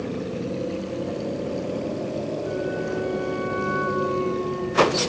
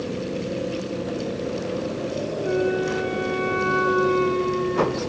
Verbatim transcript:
(no speech)